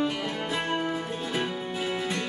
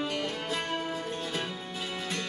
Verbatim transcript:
(no speech)